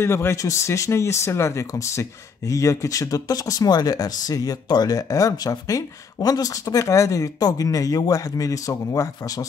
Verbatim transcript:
الا بغيتو سي شنو هي السي اللي عندكم سي هي كتشدو الطو تقسموها على ار سي هي الطو على ار متفقين وغندوز التطبيق عادي الطو قلنا هي واحد ملي سكند واحد في عشرة